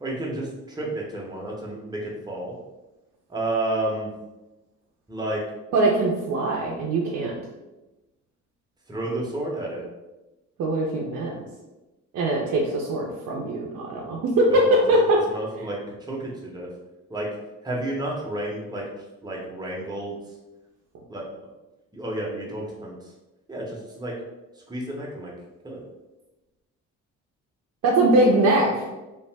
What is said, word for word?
or you can just trip it and whatnot and make it fall. Um, like. But it can fly, and you can't. Throw the sword at it. But what if you miss? And it takes the sword from you? No, I don't know. It's not like choke it to death. Like, have you not wrang like like wrangled? Like, oh yeah, you don't hunt. Yeah, just like squeeze the neck and like kill it. That's a big neck.